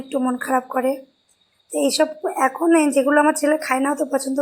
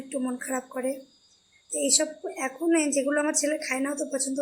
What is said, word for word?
একটু মন খারাপ করে। তো এইসব এখন যেগুলো আমার ছেলে খায় না তো পছন্দ